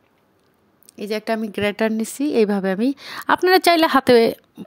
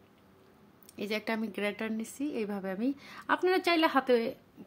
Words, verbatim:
এই যে একটা আমি গ্রেটার নিছি, এইভাবে আমি, আপনারা চাইলে হাতে